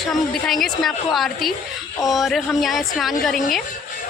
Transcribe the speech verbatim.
हम दिखाएंगे इसमें आपको आरती और हम यहाँ स्नान करेंगे